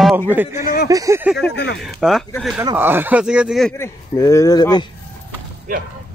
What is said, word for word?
Oh, may. Ha? Ha? Sige, sige. May, may.